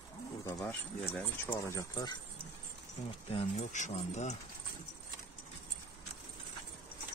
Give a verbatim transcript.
Burada var. Yerleri çoğalacaklar. Yumurtlayan yok şu anda.